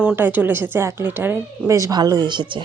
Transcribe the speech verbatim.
মোটায় চলে এসেছে, এক লিটারের বেশ ভালোই এসেছে।